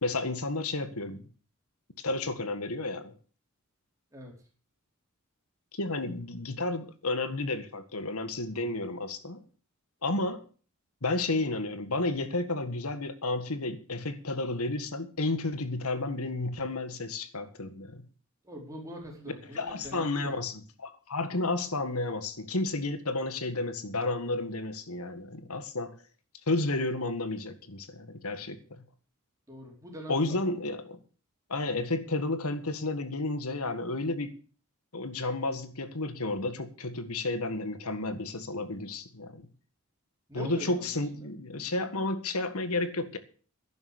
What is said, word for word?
Mesela insanlar şey yapıyor. Gitara çok önem veriyor ya. Evet. Ki hani gi- gitar önemli de bir faktör. Önemsiz demiyorum asla. Ama ben şeye inanıyorum. Bana yeteri kadar güzel bir amfi ve efekt pedalı verirsen en kötü gitardan bile mükemmel ses çıkartırım yani. Doğru, bu- buna katılıyorum. Ve Bunu asla deneyimlemek anlayamazsın. lazım. Fa- Farkını asla anlayamazsın. Kimse gelip de bana şey demesin. Ben anlarım demesin yani. Hani asla söz veriyorum anlamayacak kimse yani gerçekten. Doğru. Bu O denemesi lazım. yüzden ya, aynen efekt pedalı kalitesine de gelince yani öyle bir o cambazlık yapılır ki orada çok kötü bir şeyden de mükemmel bir ses alabilirsin yani. Ne Burada oluyor çok kanka sın peki? şey yapmamak şey yapmaya gerek yok ya.